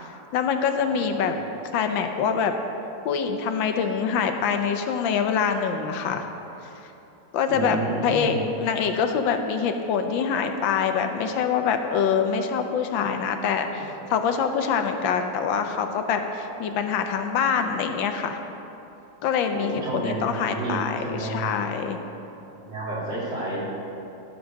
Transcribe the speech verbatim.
แล้วมันก็จะมีแบบไคลแม็กซ์ว่าแบบผู้หญิงทำไมถึงหายไปในช่วงระยะเวลาหนึ่งอะค่ะก็จะอืแบบพระเอกมนางเอกก็คือแบบมีเหตุผลที่หายไปแบบไม่ใช่ว่าแบบเออไม่ชอบผู้ชายนะแต่เขาก็ชอบผู้ชายเหมือนกันแต่ว่าเขาก็แบบมีปัญหาทางบ้านอะไรอย่างเงี้ยค่ะก็เลยมีเหตุผลที่ต้องหายไปใช่แนวแบบใสๆ